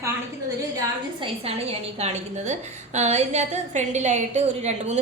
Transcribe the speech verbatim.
കാണിക്കുന്നത് ഒരു ലാർജ് സൈസാണ് ഞാൻ ഈ കാണിക്കുന്നത്. ഇതിനകത്ത് ഫ്രണ്ടിലായിട്ട് ഒരു രണ്ട് മൂന്ന്